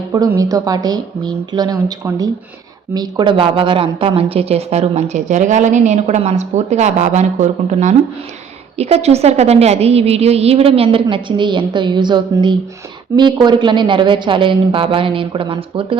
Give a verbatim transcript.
ఎప్పుడు మీతో పాటే మీ ఇంట్లోనే ఉంచుకోండి. మీకు కూడా బాబా గారు అంతా మంచి చేస్తారు, మంచి జరగాలని నేను కూడా మనస్ఫూర్తిగా ఆ బాబాని కోరుకుంటున్నాను. ఇక చూసారు కదండి, అది ఈ వీడియో. ఈ వీడియో మీ అందరికి నచ్చింది, ఎంతో యూజ్ అవుతుంది, మీ కోరికలన్నీ నెరవేర్చాలి అని బాబాని నేను కూడా మనస్ఫూర్తిగా